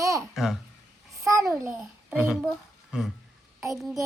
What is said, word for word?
സ്ഥലമില്ലേ rainbow അതിന്റെ